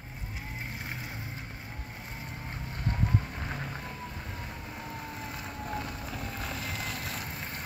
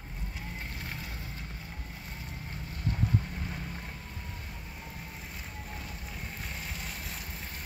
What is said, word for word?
(no speech)